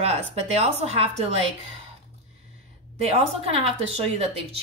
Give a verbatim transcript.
us, but they also have to like, they also kind of have to show you that they've